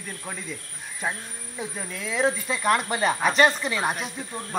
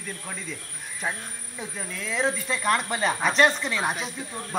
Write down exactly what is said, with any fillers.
ತಿನ್ಕೊಂಡಿದ್ದೆ ಸಣ್ಣ ನೇರ ದಿಷ್ಟ ಕಾಣಕ್ ಬಲ್ಲ ಅಚಸ್ಕ ನೀನು ಅಚಸ್ತಿ ತೋರ್